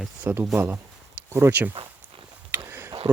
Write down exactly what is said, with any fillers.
задубала. Коротше,